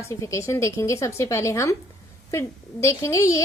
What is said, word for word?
classification देखेंगे सबसे पहले हम, फिर देखेंगे ये